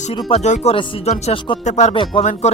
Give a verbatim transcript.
শিরোপা জয় করে সিজন শেষ করতে পারবে? কমেন্ট করে